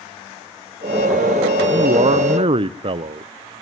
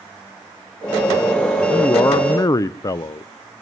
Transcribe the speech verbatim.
You are a merry fellow.